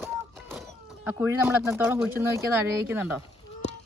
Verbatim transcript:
ആ കുഴി നമ്മൾ എത്രത്തോളം കുഴിച്ചു നോക്കിയാൽ താഴെ വയ്ക്കുന്നുണ്ടോ?